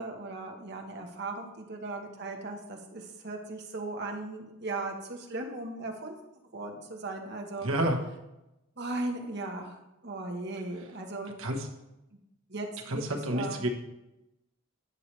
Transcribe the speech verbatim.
oder ja, eine Erfahrung, die du da geteilt hast, das ist hört sich so an, ja, zu schlimm, um erfunden worden zu sein. Also, Ja, mein ja, oh je. Also, du kannst du jetzt kannst geht halt es doch ja nichts ge